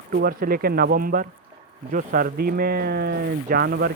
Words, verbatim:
अक्टूबर से लेकर नवंबर जो सर्दी में जानवर